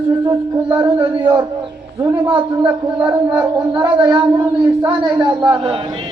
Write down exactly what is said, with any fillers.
Susuz kulların ölüyor. Zulüm altında kulların var. Onlara da yağmurunu ihsan eyle Allah'ım.